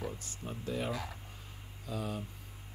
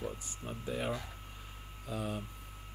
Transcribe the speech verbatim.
what's not there. Uh,